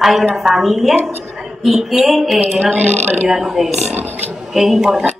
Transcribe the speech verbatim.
hay una familia y que eh, no tenemos que olvidarnos de eso, que es importante.